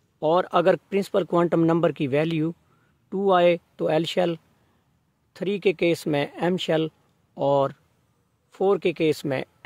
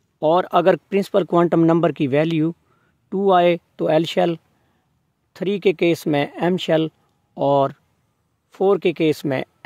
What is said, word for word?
और अगर principal quantum number की वैल्यू टू आए तो एल शेल, थ्री के केस में एम शेल और फोर के केस में